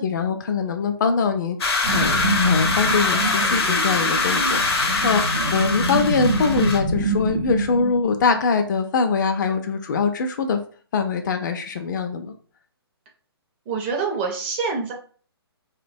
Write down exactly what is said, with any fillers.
然后看看能不能帮到您，呃呃，帮助您去进行这样一个动作。那呃，您方便透露一下，就是说月收入大概的范围啊，还有就是主要支出的范围大概是什么样的吗？我觉得我现在